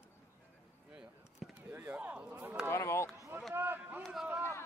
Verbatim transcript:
Ja, ja. Ja, ja. Carnaval.